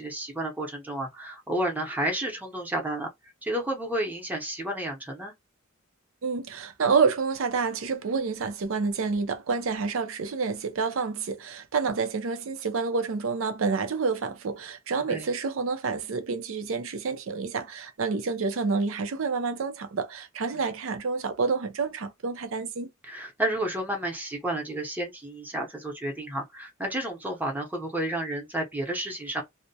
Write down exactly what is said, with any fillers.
这个习惯的过程中啊，偶尔呢还是冲动下单了，这个会不会影响习惯的养成呢？嗯，那偶尔冲动下大，其实不会影响习惯的建立的，关键还是要持续练习，不要放弃。大脑在形成新习惯的过程中呢，本来就会有反复，只要每对，次事后能反思并继续坚持，先停一下，那理性决策能力还是会慢慢增强的。长期来看啊，这种小波动很正常，不用太担心。那如果说慢慢习惯了这个先停一下再做决定哈，那这种做法呢，会不会让人在别的事情上